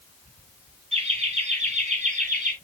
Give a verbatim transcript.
(no speech)